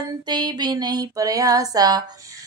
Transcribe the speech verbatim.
तेबे नहीं प्रयासा।